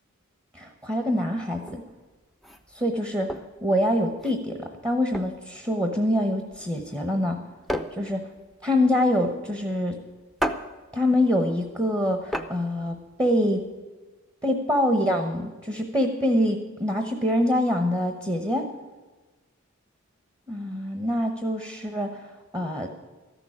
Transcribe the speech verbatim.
怀了个男孩子，所以就是我要有弟弟了。但为什么说我终于要有姐姐了呢？就是他们家有，就是他们有一个呃被被抱养，就是被被拿去别人家养的姐姐。嗯，那就是呃